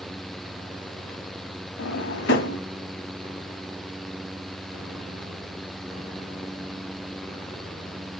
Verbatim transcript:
(no speech)